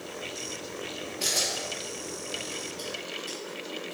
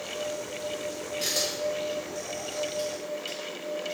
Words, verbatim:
(no speech)